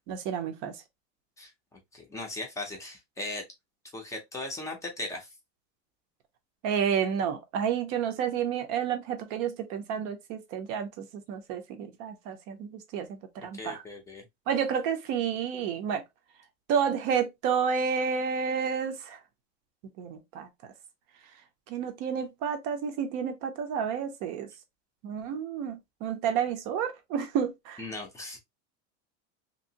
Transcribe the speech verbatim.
No será muy fácil. Ok, no, sí es fácil. Eh, ¿Tu objeto es una tetera? Eh, no, ahí yo no sé si mi- el objeto que yo estoy pensando existe ya, entonces no sé si está, está haciendo, estoy haciendo Ok, ok, trampa. ok. Pues yo creo que sí. Bueno, tu objeto es... no tiene patas. Que no tiene patas y sí tiene patas a veces. Mm, ¿un televisor? No.